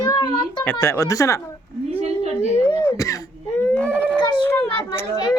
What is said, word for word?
ఎత్త వద్దు సనా